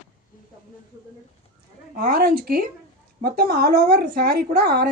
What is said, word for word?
ఆరెంజ్కి మొత్తం all over sari కూడా orange